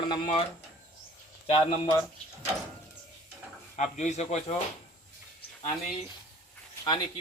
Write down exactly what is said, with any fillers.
Number ચાર number આપ જોઈ શકો છો. આની આની